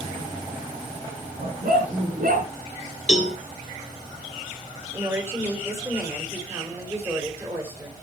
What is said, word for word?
In order to make this remand, you commonly resort to oyster.